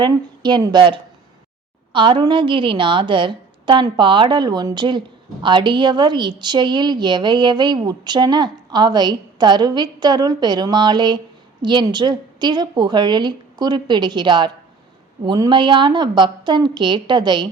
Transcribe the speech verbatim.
என்பர். அருணகிரிநாதர் தன் பாடல் ஒன்றில் அடியவர் இச்சையில் எவையெவை உற்றன அவை தருவித்தருள் பெருமாளே என்று திருப்புகழில் குறிப்பிடுகிறார். உண்மையான பக்தன் கேட்டதை